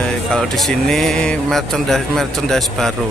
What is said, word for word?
Kalau di sini merchandise merchandise baru.